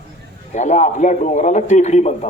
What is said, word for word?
त्याला आपल्या डोंगराला टेकडी म्हणतात.